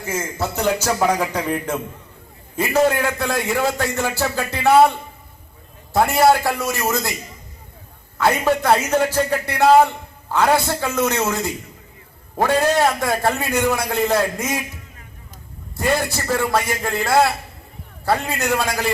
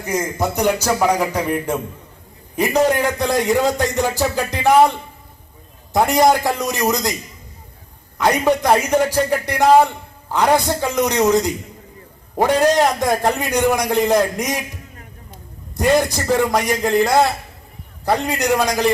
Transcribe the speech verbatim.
பத்து லட்சம் பணம் கட்ட வேண்டும். இன்னொரு இடத்துல இருபத்தைந்து லட்சம் கட்டினால் தனியார் கல்லூரி உறுதி, ஐம்பத்தி ஐந்து லட்சம் கட்டினால் அரசு கல்லூரி உறுதி. உடனே அந்த கல்வி நிறுவனங்களில நீட் தேர்ச்சி பெறும் மையங்களில கல்வி நிறுவனங்களில்